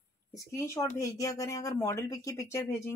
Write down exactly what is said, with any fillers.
Screenshot भेज दिया करें। अगर मॉडल पिक की पिक्चर भेजेंगे